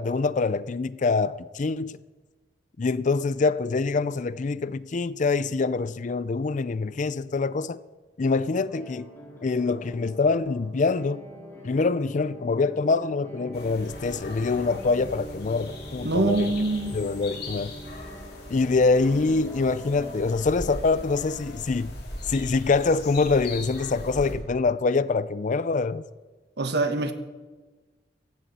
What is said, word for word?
de una para la clínica Pichincha. Y entonces ya, pues ya llegamos a la clínica Pichincha y sí, ya me recibieron de una en emergencias, toda la cosa. Imagínate que en lo que me estaban limpiando, primero me dijeron que como había tomado no me podían poner anestesia, me dieron una toalla para que muera. No. De dolor y de ahí, imagínate, o sea, solo esa parte, no sé si, si, si, si cachas cómo es la dimensión de esa cosa de que tenga una toalla para que muerdas. O sea, imagínate.